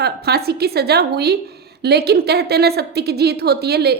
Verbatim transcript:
फांसी की सज़ा हुई, लेकिन कहते ना सत्य की जीत होती है।